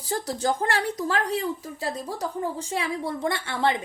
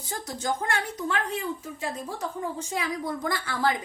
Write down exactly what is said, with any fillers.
সত্য, যখন আমি তোমার হয়ে উত্তরটা দেব তখন অবশ্যই আমি বলবো না আমার